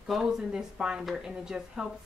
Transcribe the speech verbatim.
goes in this binder, and it just helps